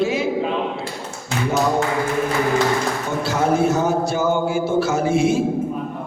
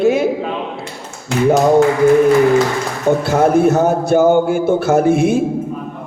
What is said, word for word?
लाओगे और खाली हाथ जाओगे तो खाली ही